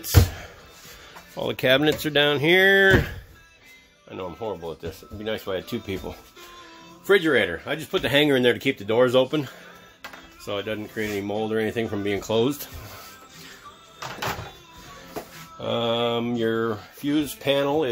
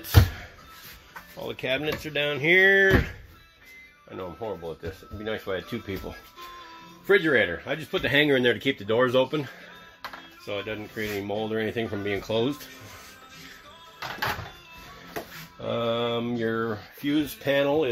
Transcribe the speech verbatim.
All the cabinets are down here. I know I'm horrible at this. It'd be nice if I had two people. Refrigerator. I just put the hanger in there to keep the doors open, so it doesn't create any mold or anything from being closed. Um, your fuse panel is